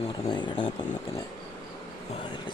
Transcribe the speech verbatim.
പറഞ്ഞ ഇവിടെ ഇപ്പം നിൽക്കുന്നത്